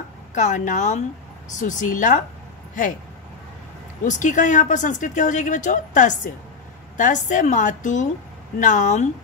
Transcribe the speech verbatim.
का नाम सुशीला है। उसकी का यहाँ पर संस्कृत क्या हो जाएगी बच्चों? तस्य। तस्य मातु नाम